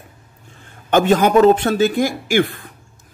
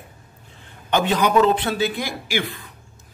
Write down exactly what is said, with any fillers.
अब यहां पर ऑप्शन देखें, इफ